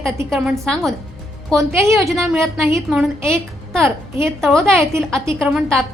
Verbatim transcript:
अतिक्रमण सांगून कोणत्याही योजना मिळत नाहीत, म्हणून एक तर हे तळोदा येथील अतिक्रमण तात्काळ